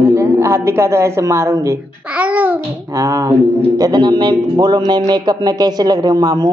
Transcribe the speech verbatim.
हाथ दिखा दो, ऐसे मारूंगी मारूंगी हाँ। कहते ना मैं बोलो मैं मेकअप में कैसे लग रही हूँ मामू।